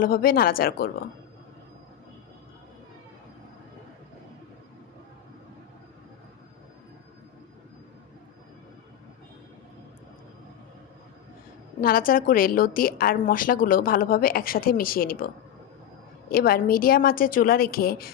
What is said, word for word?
ভালোভাবে নাড়াচাড়া করব। নাড়াচাড়া করে লতি আর মশলাগুলো ভালোভাবে একসাথে মিশিয়ে নিব। এবার মিডিয়াম আঁচে চুলা রেখে